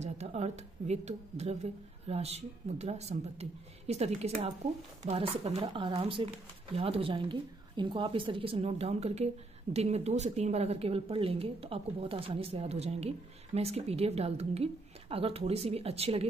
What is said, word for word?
जाता है, अर्थ, वित्त, द्रव्य, राशि, मुद्रा, संपत्ति। इस तरीके से आपको बारह से पंद्रह आराम से याद हो जाएंगे। इनको आप इस तरीके से नोट डाउन करके दिन में दो से तीन बार अगर केवल पढ़ लेंगे तो आपको बहुत आसानी से याद हो जाएंगी। मैं इसकी पीडीएफ डाल दूंगी, अगर थोड़ी सी भी अच्छी लगे